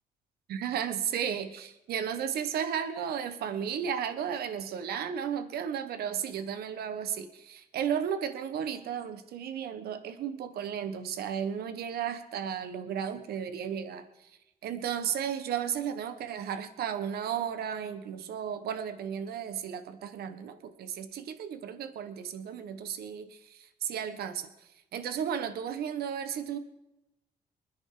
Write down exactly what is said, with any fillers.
Sí, yo no sé si eso es algo de familia, es algo de venezolanos o qué onda, pero sí, yo también lo hago así. El horno que tengo ahorita donde estoy viviendo es un poco lento, o sea, él no llega hasta los grados que debería llegar. Entonces, yo a veces la tengo que dejar hasta una hora, incluso, bueno, dependiendo de si la torta es grande, ¿no? Porque si es chiquita, yo creo que cuarenta y cinco minutos sí, sí alcanza. Entonces, bueno, tú vas viendo a ver si tú